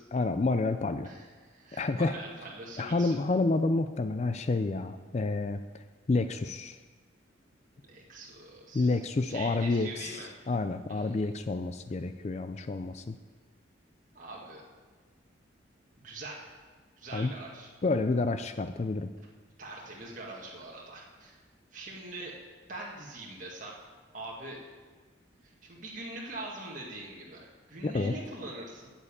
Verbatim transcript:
انا ماني الباليو. Hanım hanıma da muhtemelen şey ya e, Lexus. Lexus. Lexus R B X. F bir mi? Aynen R B X olması gerekiyor, yanlış olmasın. Abi. Güzel. Güzel yani, garaj. Böyle bir garaj çıkartabilirim. Tertemiz garaj bu arada. Şimdi ben dizeyim desem abi. Şimdi bir günlük lazım dediğim gibi. Günlüğü ne kullanırsın?